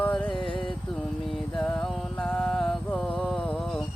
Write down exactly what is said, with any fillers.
তুমি দাও না গো